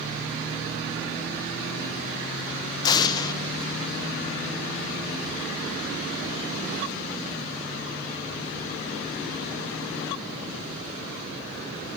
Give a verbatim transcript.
(no speech)